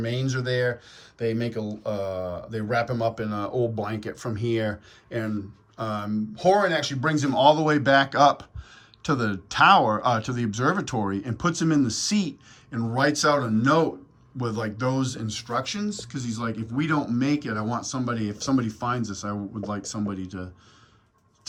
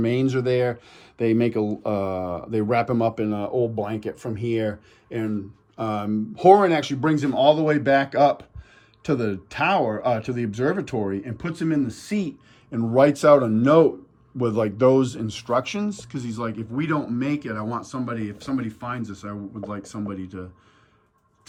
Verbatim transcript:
remains are there. They make a, uh, they wrap him up in an old blanket from here. And um, Horan actually brings him all the way back up to the tower, uh, to the observatory, and puts him in the seat and writes out a note with like those instructions. Cause he's like, if we don't make it, I want somebody, if somebody finds us, I would like somebody to,